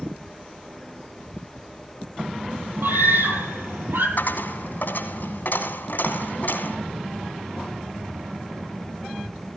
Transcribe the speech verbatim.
(no speech)